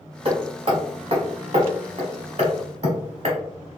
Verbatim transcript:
(no speech)